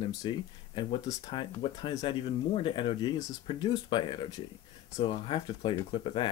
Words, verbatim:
M C, and what does tie what ties that even more to Edo G is it's produced by Edo G. So I'll have to play you a clip of that.